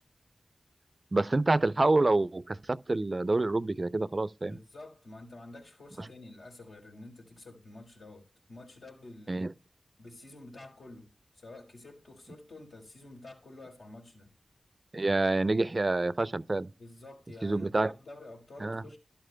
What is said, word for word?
بس انت هتلحقه لو كسبت الدوري الاوروبي كده كده خلاص فاهم. بالظبط، ما انت ما عندكش فرصة مش تاني للأسف غير ان انت تكسب الماتش دوت الماتش ده بال... يعني بالسيزون بتاعك كله، سواء كسبته وخسرته انت السيزون بتاعك كله واقف على الماتش ده. يا نجح يا يا فشل فعلا. بالظبط، يا السيزون يا بتاعك. تلعب دوري ابطال آه. وتخش